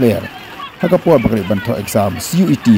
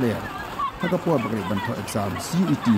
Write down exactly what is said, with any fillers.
เรียนถ้าก็ปวดบักเรียนบรรทอ exam ซี ยู อี ที